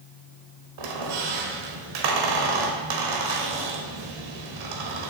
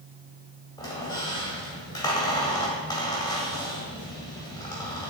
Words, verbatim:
(no speech)